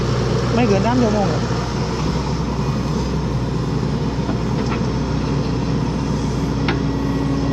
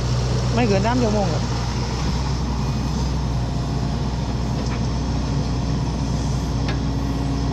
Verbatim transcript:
ไม่เกินสามชั่วโมง